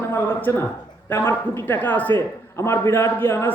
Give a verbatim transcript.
আমার হচ্ছে না, তা আমার কোটি টাকা আছে, আমার বিরাট জ্ঞান আছে।